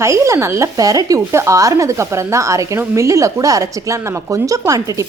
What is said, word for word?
கையில் நல்லா பெரட்டி விட்டு ஆறுனதுக்கப்புறம் தான் அரைக்கணும். மில்லில் கூட அரைச்சிக்கலாம். நம்ம கொஞ்சம் குவான்டிட்டி